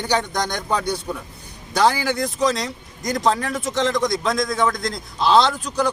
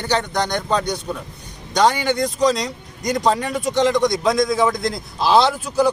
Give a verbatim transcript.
ఆయన దాన్ని ఏర్పాటు చేసుకున్నాడు. దానిని తీసుకొని దీన్ని పన్నెండు చుక్కలంటే కొద్దిగా ఇబ్బంది అవుతుంది కాబట్టి దీన్ని ఆరు చుక్కల